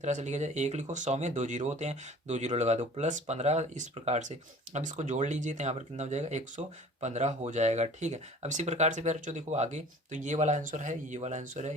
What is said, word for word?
तरह से लिखा जाए, एक लिखो, सौ में दो जीरो होते हैं, दो जीरो लगा दो, प्लस पंद्रह, इस प्रकार से। अब इसको जोड़ लीजिए तो यहाँ पर कितना हो जाएगा, एक सौ पंद्रह हो जाएगा। ठीक है, अब इसी प्रकार से फिर जो देखो आगे, तो ये वाला आंसर है, ये वाला आंसर है,